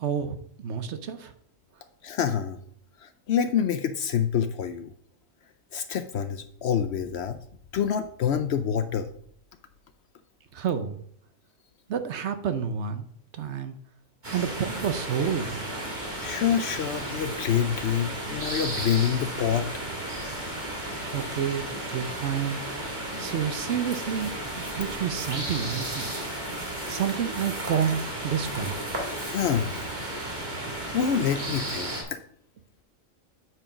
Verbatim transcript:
Oh, MasterChef? Let me make it simple for you. Step one is always that do not burn the water. Oh, that happened one time and the pot was old. Sure, sure, you're blaming, now you're blaming the pot. Okay, okay, fine. So seriously, teach me something easy. Something I can't describe. Huh. Now let me think.